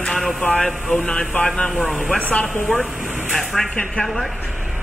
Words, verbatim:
nine oh five, oh nine five nine. We're on the west side of Fort Worth at Frank Kent Cadillac.